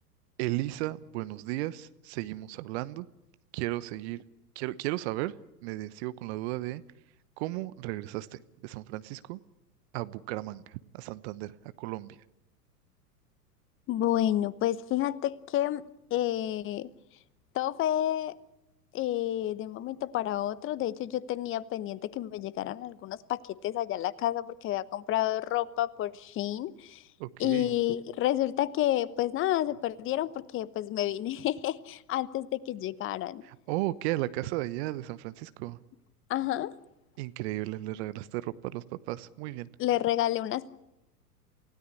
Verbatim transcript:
Elisa, buenos días. Seguimos hablando. Quiero seguir, quiero, quiero saber, me de- sigo con la duda de cómo regresaste de San Francisco a Bucaramanga, a Santander, a Colombia. Bueno, pues fíjate que eh, todo fue eh, de un momento para otro. De hecho, yo tenía pendiente que me llegaran algunos paquetes allá a la casa porque había comprado ropa por Shein. Ok, Y resulta que, pues nada, se perdieron porque pues me vine antes de que llegaran. oh, ok, a la casa de allá de San Francisco. Ajá. Increíble, le regalaste ropa a los papás. Muy bien. Le regalé unas